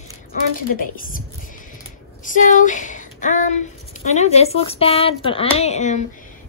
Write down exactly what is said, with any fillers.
onto the base. So, um, I know this looks bad, but I am